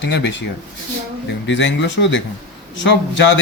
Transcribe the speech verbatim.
এর বেশি হয়। দেখুন ডিজাইনগুলো শুধু দেখুন, সব যা